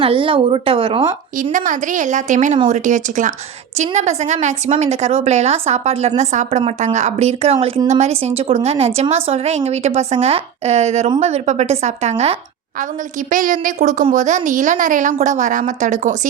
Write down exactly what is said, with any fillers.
நல்லா உருட்டை வரும். இந்த மாதிரி எல்லாத்தையுமே நம்ம உருட்டி வச்சுக்கலாம். சின்ன பசங்க மேக்ஸிமம் இந்த கருவேப்பிலையெல்லாம் சாப்பாடில் இருந்தால் சாப்பிட மாட்டாங்க. அப்படி இருக்கிறவங்களுக்கு இந்த மாதிரி செஞ்சு கொடுங்க. நிஜமாக சொல்கிறேன், எங்கள் வீட்டு பசங்க இதை ரொம்ப விருப்பப்பட்டு சாப்பிட்டாங்க. அவங்களுக்கு இப்போலேருந்தே கொடுக்கும்போது அந்த இளநரையெல்லாம் கூட வராமல் தடுக்கும்.